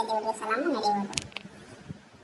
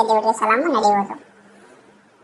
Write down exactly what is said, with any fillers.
Assalamualaikum warahmatullahi wabarakatuh.